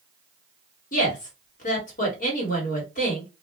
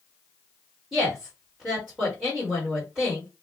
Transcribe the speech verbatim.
Yes, that's what anyone would think.